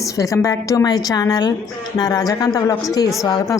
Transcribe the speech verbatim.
Welcome back to my channel. నా రాజకాంత వ్లాగ్స్కి స్వాగతం